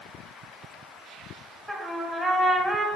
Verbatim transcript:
(no speech)